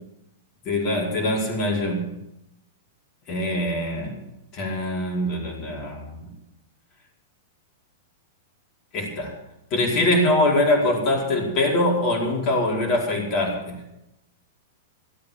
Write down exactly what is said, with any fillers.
طلع طلع سماجم. Eh, tan, da, da, da. Esta. ¿Prefieres no volver a cortarte el pelo o nunca volver a afeitarte?